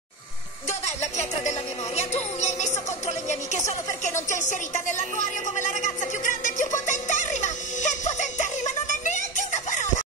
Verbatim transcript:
Dov'è la pietra della memoria? Tu mi hai messo contro le mie amiche solo perché non ti ho inserita nell'annuario come la ragazza più grande e più potente.